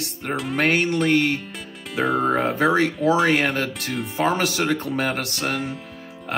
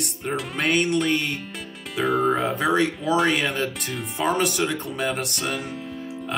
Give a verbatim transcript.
They're mainly, they're uh, very oriented to pharmaceutical medicine,